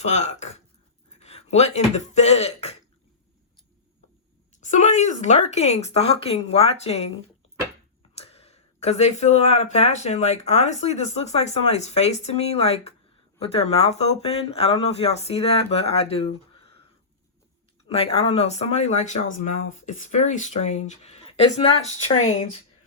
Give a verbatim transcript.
fuck? What in the fuck? Somebody is lurking, stalking, watching. Because they feel a lot of passion. Like, honestly, this looks like somebody's face to me. Like, with their mouth open. I don't know if y'all see that, but I do. Like, I don't know. Somebody likes y'all's mouth. It's very strange. It's not strange.